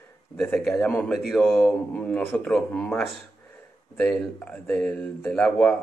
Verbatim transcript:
desde que hayamos metido nosotros más del, del, del agua